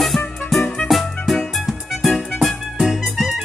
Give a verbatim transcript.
(no speech)